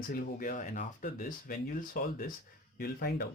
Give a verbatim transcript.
cancel हो गया, and after this when you'll solve this you'll find out